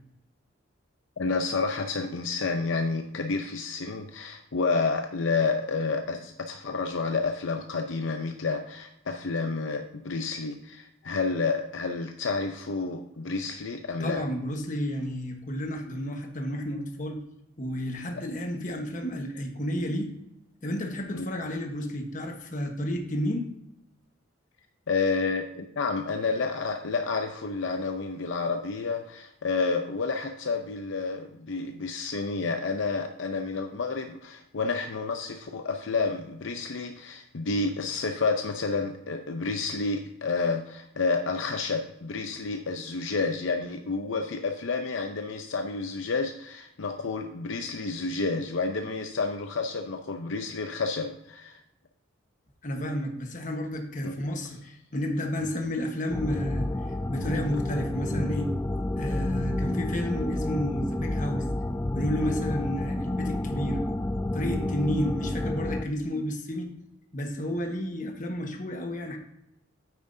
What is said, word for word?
أنا صراحةً إنسان يعني كبير في السن، ولا آآ أت أتفرج على أفلام قديمة مثل أفلام بريسلي. هل هل تعرف بريسلي أم لا؟ طبعا بروسلي يعني كلنا حضرناه حتى من واحنا اطفال، ولحد الان في افلام أي- ايقونيه ليه. طب انت بتحب تتفرج عليه لبروسلي؟ تعرف آه، طريق التنين؟ آآ نعم، أنا لا لا أعرف العناوين بالعربية، آآ ولا حتى بال ب بالصينية. أنا أنا من المغرب، ونحن نصف أفلام بريسلي بالصفات، مثلًا بريسلي آآ آآ الخشب، بريسلي الزجاج. يعني هو في أفلامه عندما يستعمل الزجاج نقول بريسلي الزجاج، وعندما يستعمل الخشب نقول بريسلي الخشب. انا فاهمك، بس احنا برضك في مصر بنبدا بقى نسمي الافلام آه، بطريقه مختلفه. مثلا ايه، آه كان في فيلم اسمه ذا بيج هاوس، بنقول له مثلا آه، البيت الكبير. طريق التنين مش فاكر برضك كان اسمه ايه بالصيني، بس هو ليه افلام مشهوره قوي يعني.